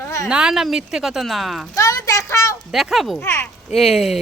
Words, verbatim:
না না মিথ্যে কথা না, তাহলে দেখাও। দেখাবো? হ্যাঁ। এ